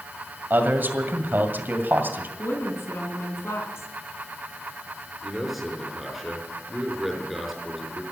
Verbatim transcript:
Others were compelled to give hostage. The women sit on the men's laps. You know, said Natasha, you have read the Gospels